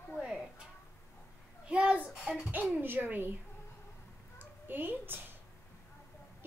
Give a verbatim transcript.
Wait. He has an injury. Eat.